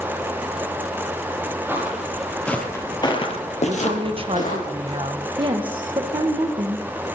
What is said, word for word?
Usually try to anyhow. Yes, so fine moving.